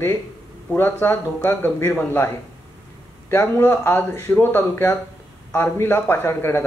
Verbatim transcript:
पुराचा धोका गंभीर बनला आहे। त्यामुळे आज शिरोळ तालुक्यात आर्मीला पाचारण करण्यात